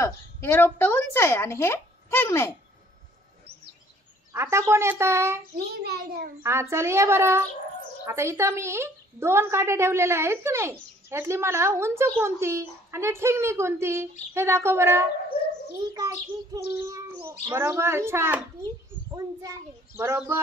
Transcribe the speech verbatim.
हे रोपट उंच आहे आणि हे ठेंगणे. आता कोण येत आहे? मी मॅडम. हा चल ये बरं. आता इथं मी दोन काटे ठेवलेले आहेत की नाही, यातली मला उंच कोणती आणि ठेंगणी कोणती हे दाखव बरं. ही काठी ठेंगणी आहे. बरोबर, छान, उंच आहे. बरोबर.